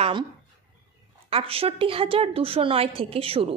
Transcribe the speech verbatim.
দাম আটষট্টি হাজার দুশো নয় থেকে শুরু।